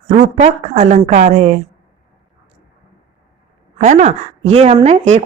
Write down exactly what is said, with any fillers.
रूपक अलंकार है, है ना। ये हमने एक